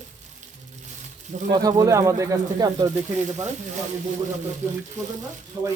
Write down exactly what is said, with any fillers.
কথা বলে আমাদের কাছ থেকে আপনারা দেখে নিতে পারেন। আমি বলবো যে আপনারা কেউ মিস করবেন না, সবাই